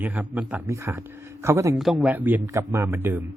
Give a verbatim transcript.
นี่ครับมันตัดไม่ขาดเขาก็ต้องต้องแวะเวียนกลับมาเหมือนเดิม